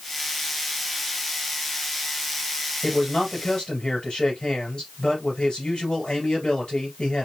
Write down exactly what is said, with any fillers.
It was not the custom here to shake hands, but with his usual amiability he had